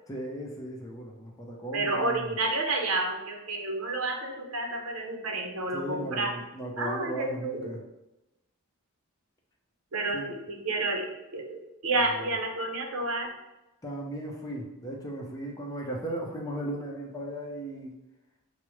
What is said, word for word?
Sí, sí, seguro, unos patacones. Pero originario de allá, porque okay, uno lo hace en su casa, pero es diferente, o Sí, lo no, compra. no, no había Ah, probado Jesús. nunca. Pero Sí, sí, sí quiero ir. Sí quiero ir. Y a, y a sí. la Colonia Tovar, También fui, de hecho me fui, cuando me casé nos fuimos de luna de miel para allá y